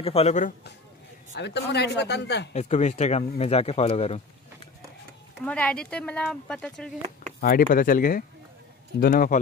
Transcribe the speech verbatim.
Follow करो। अबे तुम मोर आईडी बता ना, इसको भी इंस्टाग्राम में जाके फॉलो करो। मोर आईडी तो मतलब पता चल गया है, आईडी पता चल गया है, दोनों का फॉलो